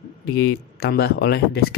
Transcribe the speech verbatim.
ditambah oleh deskripsi